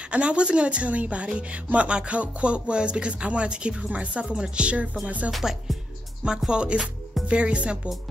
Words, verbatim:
And I wasn't going to tell anybody what my quote was because I wanted to keep it for myself. I wanted to share it for myself. But my quote is very simple.